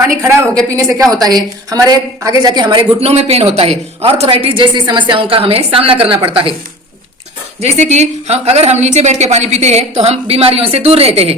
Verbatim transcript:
पानी खड़ा होकर पीने से क्या होता है, हमारे आगे जाके हमारे घुटनों में पेन होता है, आर्थराइटिस जैसी समस्याओं का हमें सामना करना पड़ता है। जैसे कि हम अगर हम नीचे बैठ के पानी पीते हैं तो हम बीमारियों से दूर रहते हैं।